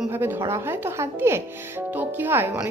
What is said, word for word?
ভাবে ধরা হয় তো হাত দিয়ে, তো কি হয় অনেক